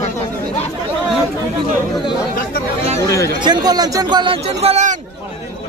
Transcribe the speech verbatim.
chain করলেন chain করলেন chain করলেন